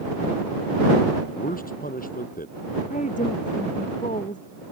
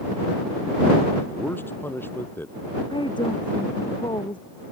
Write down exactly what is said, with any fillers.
Worst punishment that... I don't think he's bold.